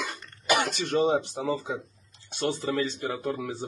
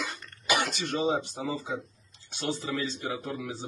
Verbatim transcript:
тяжелая обстановка с острыми респираторными заболеваниями.